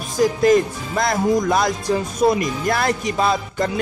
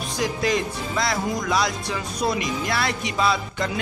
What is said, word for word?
से तेज मैं हूं लालचंद सोनी, न्याय की बात करने